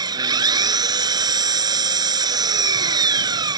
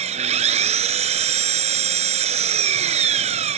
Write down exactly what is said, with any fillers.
(no speech)